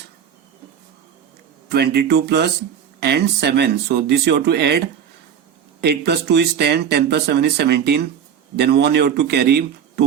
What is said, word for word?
twenty-two plus and seven. So this you have to add. eight plus two is ten, ten plus seven is seventeen. Then one you have to carry.